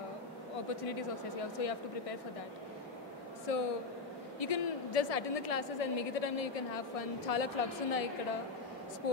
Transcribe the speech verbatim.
uh, opportunities of C S E, so you have to prepare for that. So you can just attend the classes and make it the time you can have fun. Chala clubs unnai ikkada.